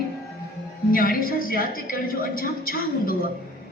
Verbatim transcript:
न्याणी सां ज़्यादती करण जो अंजाम छा हूंदो?